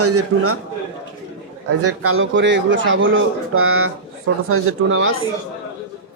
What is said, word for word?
সাইজের টুনা, এই যে কালো করে এগুলো সব হলো ছোট সাইজের টুনা মাছ।